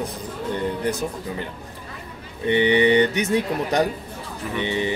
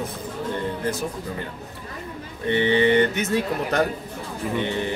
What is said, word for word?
eh, de eso, pero mira, eh, Disney como tal, uh-huh. eh,